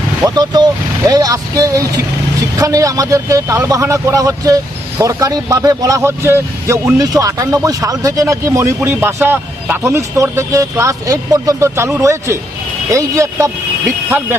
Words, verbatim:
অথচ এই আজকে এই শিক্ষা নিয়ে আমাদেরকে টালবাহানা করা হচ্ছে। সরকারিভাবে বলা হচ্ছে যে উনিশশো আটানব্বই সাল থেকে নাকি মণিপুরি ভাষা প্রাথমিক স্তর থেকে ক্লাস এইট পর্যন্ত চালু রয়েছে। এই যে একটা মিথ্যার